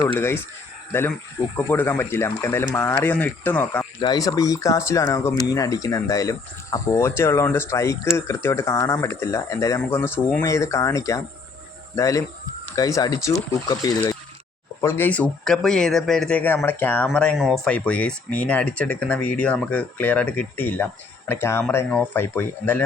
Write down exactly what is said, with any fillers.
ഉള്ളു ഗൈസ്. എന്തായാലും ഉക്കപ്പ് കൊടുക്കാൻ പറ്റില്ല, നമുക്ക് എന്തായാലും മാറി ഒന്ന് ഇട്ട് നോക്കാം ഗൈസ്. അപ്പോൾ ഈ കാസ്റ്റിലാണ് നമുക്ക് മീൻ അടിക്കുന്നത് എന്തായാലും. ആ പോച്ച ഉള്ളതുകൊണ്ട് സ്ട്രൈക്ക് കൃത്യമായിട്ട് കാണാൻ പറ്റത്തില്ല. എന്തായാലും നമുക്കൊന്ന് സൂം ചെയ്ത് കാണിക്കാം. എന്തായാലും ഗൈസ് അടിച്ചു, ഉക്കപ്പ് ചെയ്ത് ഗൈസ്. അപ്പോൾ ഗൈസ് ഉക്കപ്പ് ചെയ്തപ്പോഴത്തേക്ക് നമ്മുടെ ക്യാമറ അങ്ങ് ഓഫായി പോയി ഗൈസ്. മീനെ അടിച്ചെടുക്കുന്ന വീഡിയോ നമുക്ക് ക്ലിയർ ആയിട്ട് കിട്ടിയില്ല, നമ്മുടെ ക്യാമറ അങ്ങ് ഓഫായി പോയി. എന്തായാലും